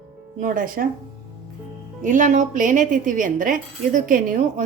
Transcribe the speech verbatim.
ನೋಡಾಶ ಇಲ್ಲ ನಾವು ಪ್ಲೇನೇ ತಿಂತೀವಿ ಅಂದರೆ ಇದಕ್ಕೆ ನೀವು